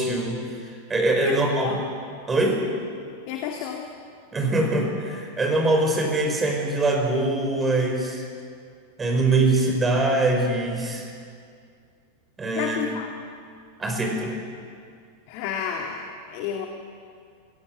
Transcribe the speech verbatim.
É, é normal. Oi? Minha cachorra. É normal você ver eles saindo de lagoas, é, no meio de cidades. Na É, acertou. Ah, eu